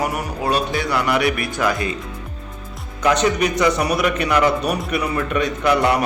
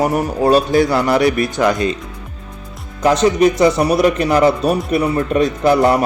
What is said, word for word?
म्हणून ओळखले जाणारे बीच आहे। काशिद बीचचा समुद्र किनारा दोन किलोमीटर इतका लांब